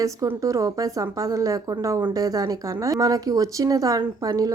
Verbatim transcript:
చేసుకుంటూ రూపాయి సంపాదన లేకుండా ఉండేదానికన్నా మనకి వచ్చిన దాని పనిలో